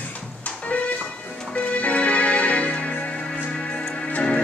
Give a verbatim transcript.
(no speech)